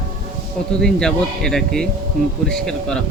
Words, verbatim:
কতদিন যাবত এটাকে পরিষ্কার করা